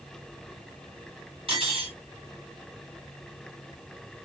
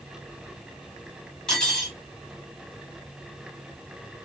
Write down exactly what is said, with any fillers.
(no speech)